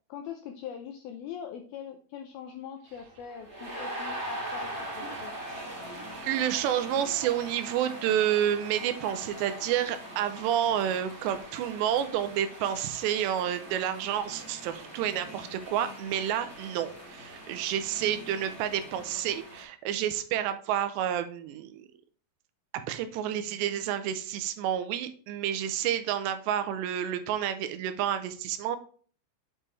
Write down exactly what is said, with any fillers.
Quand est-ce que tu as lu ce livre et quel, quel changement tu as fait euh, concrètement après cette lecture? Le changement, c'est au niveau de mes dépenses, c'est-à-dire avant, euh, comme tout le monde, on dépensait euh, de l'argent sur tout et n'importe quoi, mais là, non. J'essaie de ne pas dépenser. J'espère avoir, euh, après pour les idées des investissements, oui, mais j'essaie d'en avoir le, le bon, inve- le bon investissement